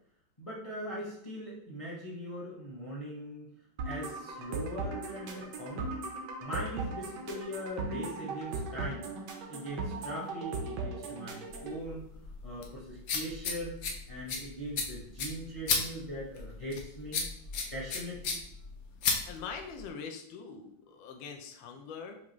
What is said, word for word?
But uh, I still imagine your morning as slower and calm. Mine is basically a race against time, against traffic, against my own uh, procrastination, and against the gym treadmill that uh, hates me passionately. And mine is a race too, against hunger,